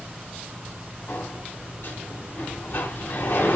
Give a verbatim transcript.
(no speech)